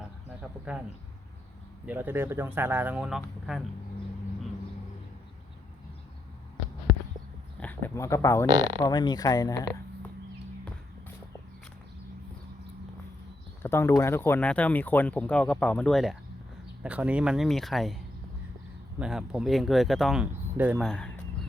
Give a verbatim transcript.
นะครับทุกท่านเดี๋ยวเราจะเดินไปตรงศาลาตรงนู้นเนาะทุกท่านเดี๋ยวผมเอากระเป๋านี่เพราะไม่มีใครนะฮะก็ต้องดูนะทุกคนนะถ้ามีคนผมก็เอากระเป๋ามาด้วยแหละแต่คราวนี้มันไม่มีใครนะครับผมเองเลยก็ต้องเดินมา